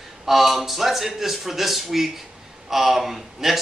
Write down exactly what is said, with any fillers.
Um, so that's it this for this week. Um, next